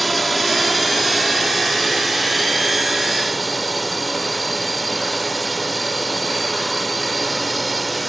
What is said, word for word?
(no speech)